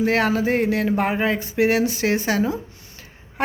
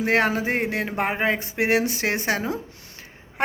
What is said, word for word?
అన్నది నేను బాగా ఎక్స్పీరియన్స్ చేశాను.